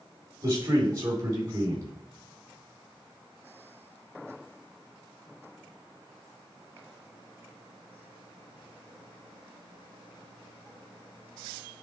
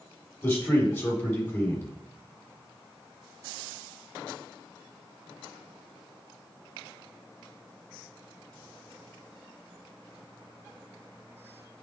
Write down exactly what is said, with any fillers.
The streets are pretty clean.